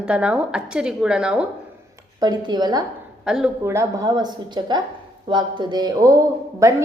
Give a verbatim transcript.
ಅಂತ ನಾವು ಅಚ್ಚರಿ ಕೂಡ ನಾವು ಪಡಿತೀವಲ್ಲ, ಅಲ್ಲೂ ಕೂಡ ಭಾವಸೂಚಕವಾಗ್ತದೆ. ಓ ಬನ್ನಿ